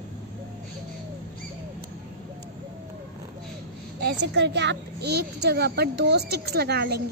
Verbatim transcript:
ऐसे करके आप एक जगह पर दो स्टिक्स लगा लेंगे।